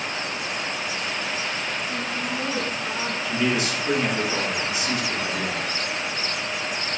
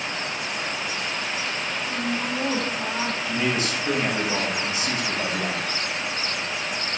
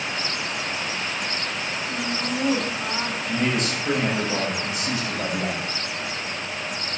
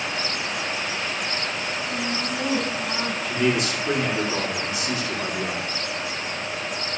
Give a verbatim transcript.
You need a spring underbone and cease to by the eye.